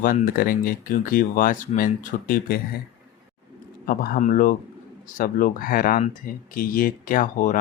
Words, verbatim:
बंद करेंगे क्योंकि वॉचमैन छुट्टी पे है। अब हम लोग सब लोग हैरान थे कि ये क्या हो रहा